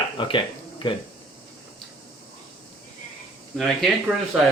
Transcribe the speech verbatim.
Okay, good. And I can't criticize